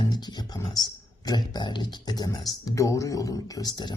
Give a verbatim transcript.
yapamaz, rehberlik edemez, doğru yolu gösteremez.